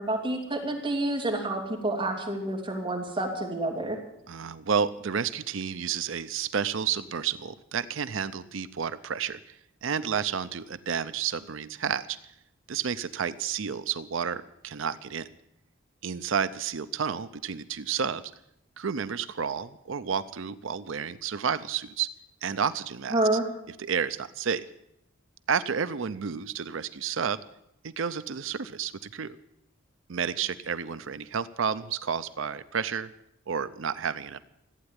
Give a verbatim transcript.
about the equipment they use and how people actually move from one sub to the other? Uh, well, the rescue team uses a special submersible that can handle deep water pressure and latch onto a damaged submarine's hatch. This makes a tight seal so water cannot get in. Inside the sealed tunnel between the two subs, crew members crawl or walk through while wearing survival suits and oxygen masks Huh? if the air is not safe. After everyone moves to the rescue sub, it goes up to the surface with the crew. Medics check everyone for any health problems caused by pressure or not having enough